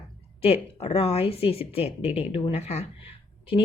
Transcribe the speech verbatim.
เจ็ดร้อยสี่สิบเจ็ดเด็กๆดูนะคะทีนี้